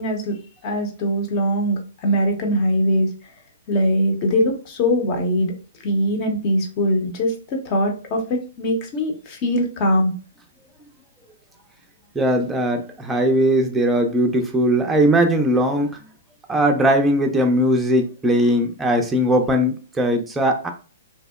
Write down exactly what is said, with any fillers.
as as those long American highways. Like they look so wide, clean, and peaceful. Just the thought of it makes me feel calm. Yeah, that highways there are beautiful. I imagine long uh, driving with your music playing, uh, seeing open kites. Uh,